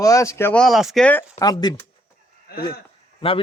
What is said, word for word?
বয়স কেবল আজকে আট দিন।